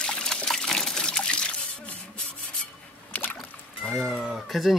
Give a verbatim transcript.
哎呀，看着你。